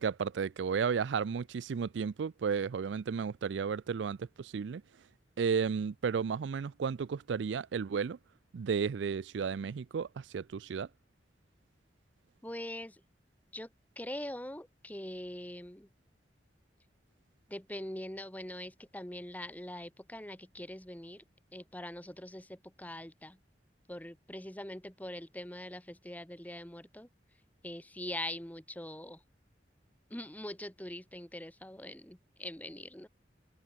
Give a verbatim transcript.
que aparte de que voy a viajar muchísimo tiempo, pues obviamente me gustaría verte lo antes posible. Em, pero más o menos cuánto costaría el vuelo desde Ciudad de México hacia tu ciudad. Pues yo creo que dependiendo, bueno, es que también la, la época en la que quieres venir, eh, para nosotros es época alta, por, precisamente por el tema de la festividad del Día de Muertos. Eh, sí hay mucho, mucho turista interesado en, en venir, ¿no?